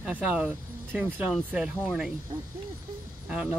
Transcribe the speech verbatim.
I saw a tombstone said horny. I don't know.